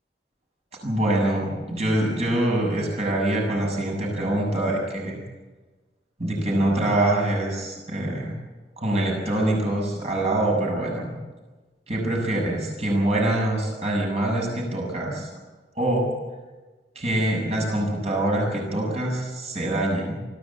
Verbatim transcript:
Bueno, yo, yo esperaría con la siguiente pregunta de que, de que no trabajes eh, con electrónicos al lado, pero bueno, ¿qué prefieres? ¿Que mueran los animales que tocas o que las computadoras que tocas se dañen?